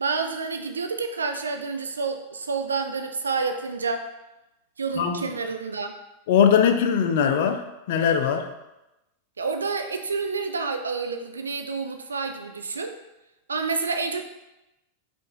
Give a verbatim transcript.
Bazıları ne gidiyordu ki karşıya dönünce sol, soldan dönüp sağa yapınca yolun tamam. kenarında. Orada ne tür ürünler var? Neler var? Ya orada et ürünleri daha ağırlıklı. Güneydoğu mutfağı gibi düşün. Ama mesela en çok